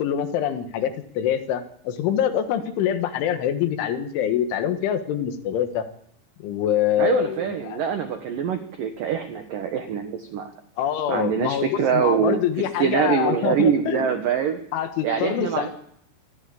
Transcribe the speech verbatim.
كله مثلا حاجات استغاثه. اصل خد بالك اصلا في كليات بحريه الحاجات دي بيتعلموا فيها ايه؟ بيتعلموا فيها اسلوب الاستغاثه و ايوه انا فاهم. لا انا بكلمك كاحنا كاحنا نسمع ما اه ما عندناش هو بص، ما فكره هو برضه دي حاجه والسيناريو الغريب ده فاهم يعني هتضطر احنا مع... سا...